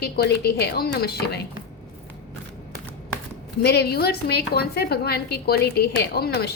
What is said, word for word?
की क्वालिटी है। ओम नमः शिवाय। मेरे व्यूअर्स में कौन से भगवान की क्वालिटी है? ओम नमः